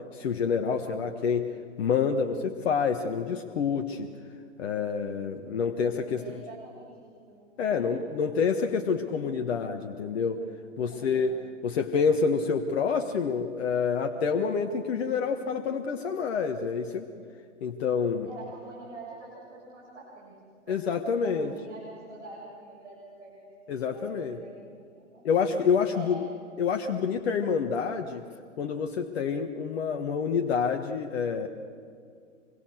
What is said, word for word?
se o general, sei lá quem, manda, você faz, você não discute, é, não tem essa questão. É, não, não tem essa questão de comunidade, entendeu? Você, você pensa no seu próximo é, até o momento em que o general fala para não pensar mais. Aí você, então... Exatamente. Exatamente. Eu acho, eu acho, eu acho bonita a irmandade quando você tem uma, uma unidade... É,